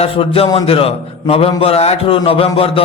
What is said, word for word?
ସୂର୍ଯ୍ୟ ମନ୍ଦିର ନଭେମ୍ବର ଆଠ ରୁ ନଭେମ୍ବର